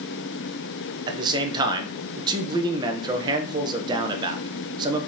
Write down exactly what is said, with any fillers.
At the same time, the two bleeding men throw handfuls of down about, some of